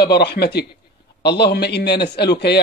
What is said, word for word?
برحمتك. اللهم إنا نسألك يا